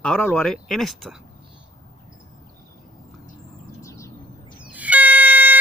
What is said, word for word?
Ahora lo haré en esta.